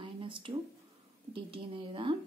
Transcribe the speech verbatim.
Minus two DT అని ఎഴുదాం.